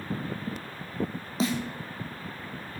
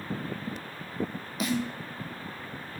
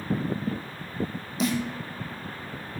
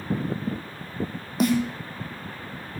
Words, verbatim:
(no speech)